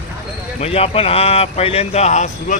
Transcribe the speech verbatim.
म्हणजे आपण हा पहिल्यांदा हा सुरुवात